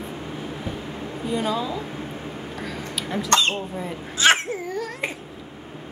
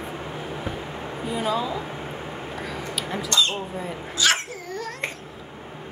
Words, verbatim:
You know? I'm just over it.